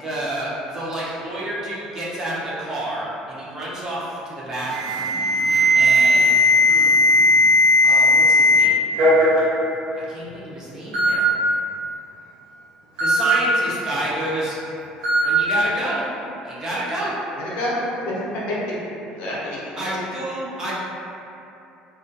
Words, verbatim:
The the like lawyer dude gets out of the car and he runs off to the bathroom and hmm, oh, what's his name? I can't think of his name now. The scientist guy goes, "When you gotta go, you gotta go." Gotta go. I still I